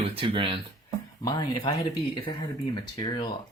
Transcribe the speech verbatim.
with two grand. Mine, if I had to be, if it had to be a material,